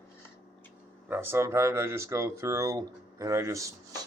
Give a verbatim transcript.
Now sometimes I just go through and I just